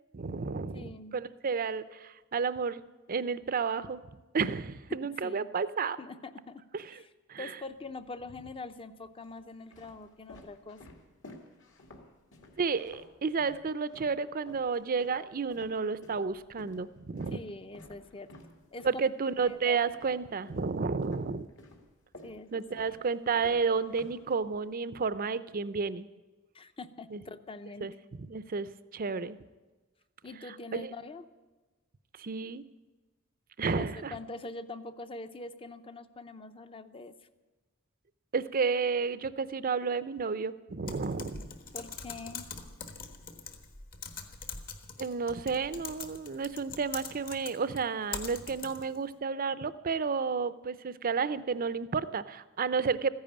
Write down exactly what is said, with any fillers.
Sí. Conocer al, al amor en el trabajo. Nunca me ha Sí. pasado. Pues porque uno por lo general se enfoca más en el trabajo que en otra cosa. Sí, y sabes que es lo chévere cuando llega y uno no lo está buscando, Sí, eso es cierto. Es como, porque tú no te das cuenta, sí, eso no es te das cierto. cuenta de dónde, ni cómo, ni en forma de quién viene. Es- Eso es, Totalmente. eso es chévere. ¿Y tú tienes Oye, novio? sí, ¿Y hace cuánto? Eso yo tampoco sabía, si es que nunca nos ponemos a hablar de eso. es que yo casi no hablo de mi novio. Porque, Eh, No sé, no, no es un tema que me, o sea, no es que no me guste hablarlo, pero pues es que a la gente no le importa, a no ser que